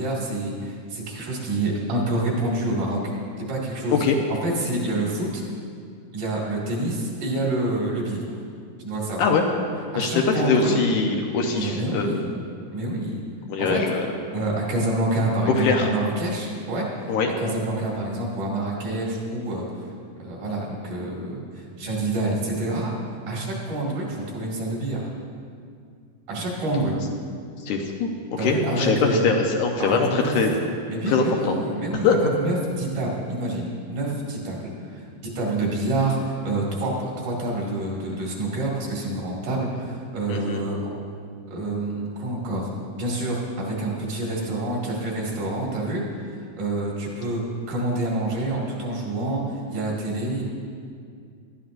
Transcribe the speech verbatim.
C'est quelque chose qui est un peu répandu au Maroc. C'est pas quelque chose. Ok. En fait, il y a le foot, il y a le tennis et il y a le, le billes. Tu dois le savoir. Ah ouais. Ah, je savais pas que c'était aussi aussi. Euh, mais oui. Comment dirais-je euh, à Casablanca, par populaire. exemple, à Marrakech. Ouais. Ouais. À Casablanca, par exemple, ou à Marrakech, ou euh, euh, voilà, donc euh, Chadida, et cetera. À chaque coin de rue, tu vas trouver une salle de billard. À chaque coin de rue. C'est fou. Ok. Je savais pas que c'était. C'est vraiment très très très important. Mais neuf dix tables, imagine. neuf dix tables. dix tables de billard, euh, trois tables de, de, de snooker, parce que c'est une grande table. Euh, mm-hmm. euh, quoi encore? Bien sûr, avec un petit restaurant, un café-restaurant, t'as vu? Euh, tu peux commander à manger en tout en jouant. Il y a la télé.